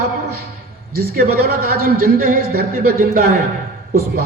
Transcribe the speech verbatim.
महापुरुष जिसके बदौलत आज हम जिंदे हैं, इस धरती पर जिंदा हैं, उस